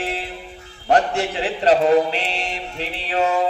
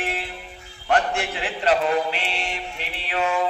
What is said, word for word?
मध्य चरित्र हो में धिनियो